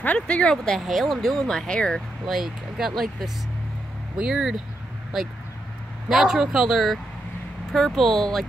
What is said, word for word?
trying to figure out what the hell I'm doing with my hair. Like, I've got like this weird, like, natural color, purple, like